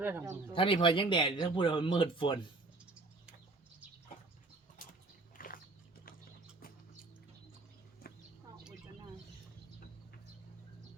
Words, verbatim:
ท่านนี่พอยังแดดถ้าพูดว่ามันมืดฝน